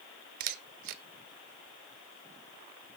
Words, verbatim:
(no speech)